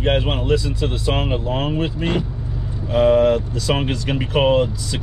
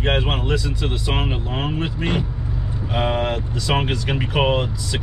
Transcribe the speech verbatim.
You guys want to listen to the song along with me? Uh, the song is going to be called